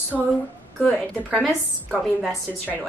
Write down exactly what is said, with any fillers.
so good. The premise got me invested straight away.